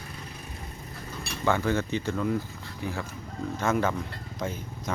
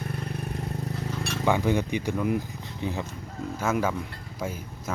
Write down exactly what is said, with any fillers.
บ้านเพิ่นก็ติดถนนนี่ครับทางดำไป